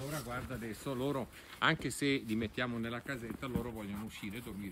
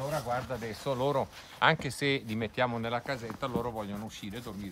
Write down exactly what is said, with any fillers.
Ora guarda, adesso loro, anche se li mettiamo nella casetta, loro vogliono uscire e dormire.